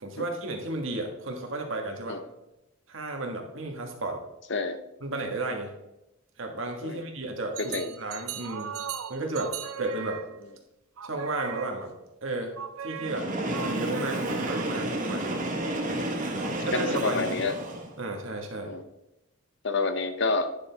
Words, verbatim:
ผมคิดว่าที่ไหนที่มันดีอ่ะคนเขาก็จะไปกันใช่ป่ะถ้ามันแบบไม่มีพาสปอร์ตใช่มันไปไหนก็ได้ไงครับบางที่ที่ไม่ดีอาจจะถูกล้างอืมมันก็จะแบบเกิดเป็นแบบช่องว่างระหว่างแบบเออที่ที่แบบเยอะมากมากมากมากก็น่าจะประมาณนี้อ่าใช่ใช่แต่ประมาณนี้ก็